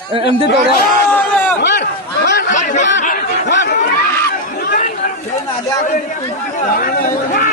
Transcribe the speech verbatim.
এমনি দৌড়া মার মার মার